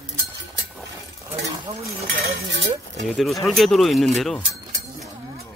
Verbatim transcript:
이대로 설계도로 있는 대로